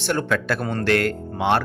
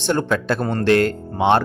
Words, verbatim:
అసలు పెట్టకముందే మార్గ